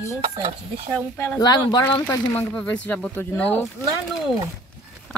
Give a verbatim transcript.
e um sete. Deixar um pra ela. Lá no, bora lá no pé de manga pra ver se já botou de não, novo. Lá no...